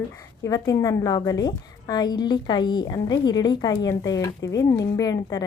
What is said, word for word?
ಇವತ್ತಿನ ನನ್ನ ವ್ಲಾಗಲ್ಲಿ ಇಳ್ಳಿಕಾಯಿ ಅಂದರೆ ಹಿರಳಿಕಾಯಿ ಅಂತ ಹೇಳ್ತೀವಿ, ನಿಂಬೆಹಣ್ಣು ಥರ